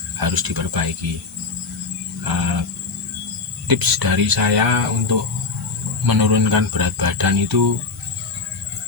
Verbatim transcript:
harus diperbaiki. uh, Tips dari saya untuk menurunkan berat badan itu